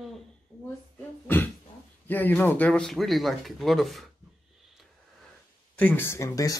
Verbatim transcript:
was still stuff. Yeah, you know, there was really like a lot of things in this